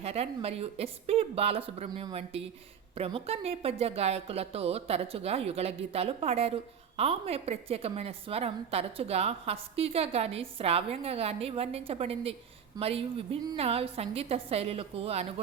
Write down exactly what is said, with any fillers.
Horn మరియు SP Balasubrahmanyam వంటి ప్రముఖ నేపథ్య గాయకులతో తరచుగా యుగళ గీతాలు పాడారు. ఆమె ప్రత్యేకమైన స్వరం తరచుగా హస్కీగా కానీ శ్రావ్యంగా కానీ వర్ణించబడింది మరియు విభిన్న సంగీత శైలులకు అనుగుణ